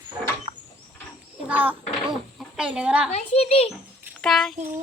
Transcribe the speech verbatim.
का काही काय